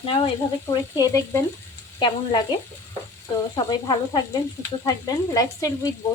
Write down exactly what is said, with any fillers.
আপনারাও এভাবে করে খেয়ে দেখবেন কেমন লাগে। তো সবাই ভালো থাকবেন, সুস্থ থাকবেন। Lifestyle with